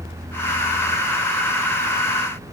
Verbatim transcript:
(no speech)